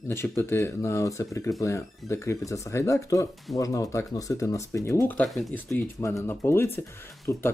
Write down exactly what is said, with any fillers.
начепити на оце прикріплення, де кріпиться сагайдак, то можна отак носити на спині лук. Так він і стоїть в мене на полиці. Тут так